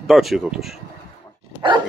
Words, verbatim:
Da, ce totuși.